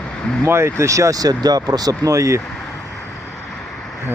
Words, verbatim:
маєте щастя для просипної